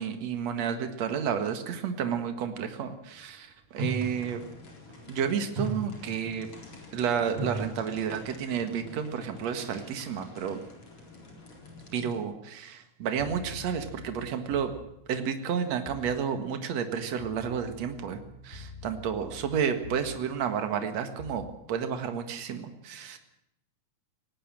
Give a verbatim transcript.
y, y monedas virtuales, la verdad es que es un tema muy complejo. Eh, yo he visto que la, la rentabilidad que tiene el Bitcoin, por ejemplo, es altísima, pero, pero varía mucho, ¿sabes? Porque, por ejemplo, el Bitcoin ha cambiado mucho de precio a lo largo del tiempo, ¿eh? Tanto sube, puede subir una barbaridad como puede bajar muchísimo.